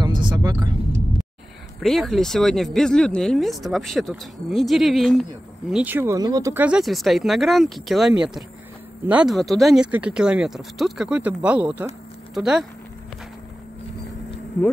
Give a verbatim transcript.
Там за собака. Приехали сегодня в безлюдное место. Вообще тут ни деревень, ничего. Ну вот указатель стоит на гранке, километр. На два туда несколько километров. Тут какое-то болото. Туда